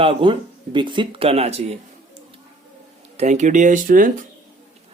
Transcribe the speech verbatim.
गुण विकसित करना चाहिए। Thank you dear student.